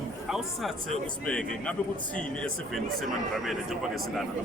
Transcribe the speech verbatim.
awusathe usibeke ngabe kuthini esiveni seMandebele njengoba ke silana